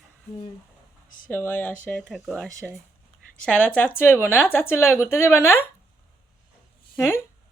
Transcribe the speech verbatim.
হুম সবাই আশায় থাকো, আশায়। সারা চাচ্ছু হইব না? চাচ্ছু লয় ঘুরতে যাবা না? হ্যাঁ